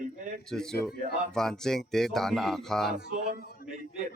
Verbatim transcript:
chu chu van cheng te dahna ah khan